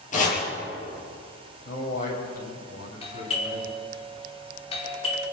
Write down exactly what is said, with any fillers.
No, I don't want to play.